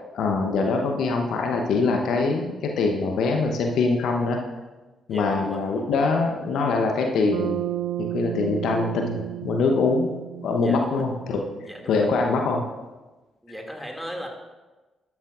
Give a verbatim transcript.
Ờ, do đó có khi hông phải là chỉ là cái cái tiền mà vé mình xem phim không nữa, mà Dạ. mà lúc đó nó lại là cái tiền nhiều khi là tiền trang tinh, mua nước uống và mua Dạ. bắp, đúng hông? Thường Dạ, thường đúng em rồi. có ăn bắp hông? Dạ, có thể nói là